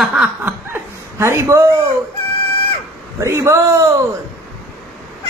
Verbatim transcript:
हरि बोल, हरि बोल।